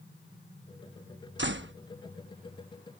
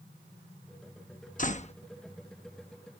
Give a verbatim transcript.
(no speech)